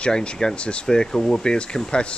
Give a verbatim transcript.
exchange against this vehicle will be as competitive